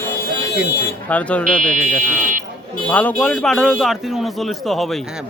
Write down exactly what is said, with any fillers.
কিনছি সাড়ে ছশো টাকা দেখে গেছে। ভালো কোয়ালিটি পাট হলে তো আটত্রিশ উনচল্লিশ তো হবেই। হ্যাঁ